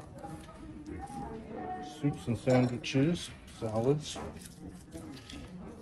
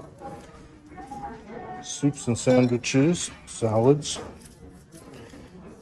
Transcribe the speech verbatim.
Soups and sandwiches, salads.